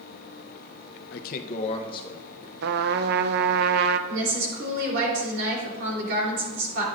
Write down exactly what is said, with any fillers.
I can't go on this way. Nessus coolly wipes his knife upon the garments of the spot